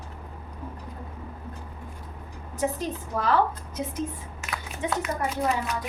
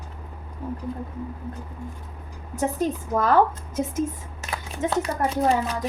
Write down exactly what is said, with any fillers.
Justice, wow, justice, justice का काटियो है माँ